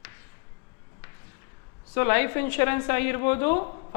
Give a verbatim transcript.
so life insurance ಆಗಿರ್ಬೋದು,